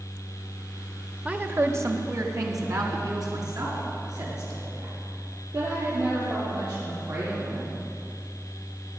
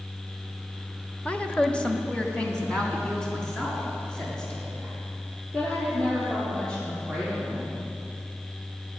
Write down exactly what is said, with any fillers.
I have heard some queer things about eels myself, said Steve, but I have never felt much afraid of them.